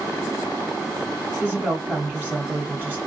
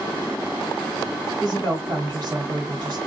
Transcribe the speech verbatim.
Isabel found herself able just